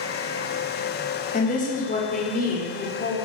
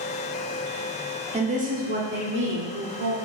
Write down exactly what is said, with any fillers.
And this is what they need.